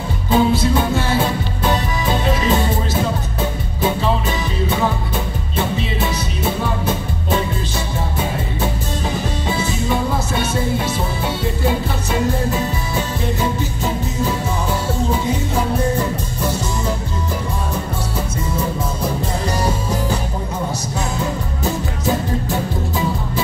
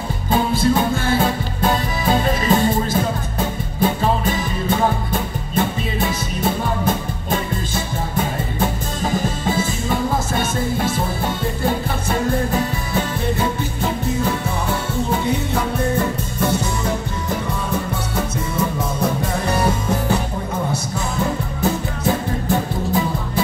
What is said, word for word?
Kun sinut näin, ei muistat, kun kauden virrat ja pieni sillan on ystäväin. Silloin lasen seison, veteen katsellen, veden pitkin virtaa kulki hiljalleen. Sulle tyttö arvastat, silloin laulan näin. Oi alas näin.